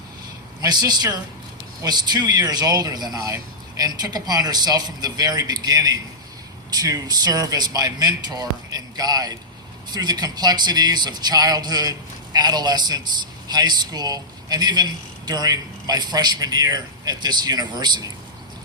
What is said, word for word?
My sister was two years older than I and took upon herself from the very beginning to serve as my mentor and guide through the complexities of childhood, adolescence, high school, and even during my freshman year at this university.